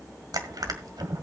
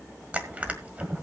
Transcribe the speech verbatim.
(no speech)